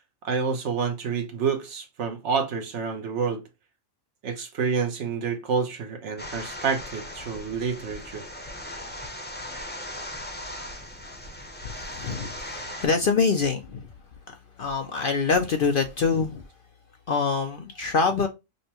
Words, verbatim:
I also want to read books from authors around the world, experiencing their culture and perspective through literature. That's amazing. Um, I love to do that too. Um, travel